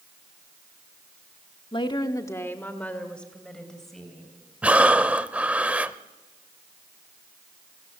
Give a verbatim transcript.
Later in the day, my mother was permitted to see me.